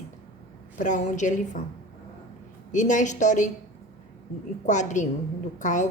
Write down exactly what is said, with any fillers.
para onde ele vai. E na história em quadrinho do Calvin,